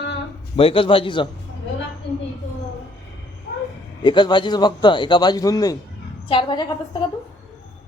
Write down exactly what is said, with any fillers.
एकच भाजीचं एकच भाजीचं फक्त एका भाजी धुवून नाही चार भाज्या खात असतं का तू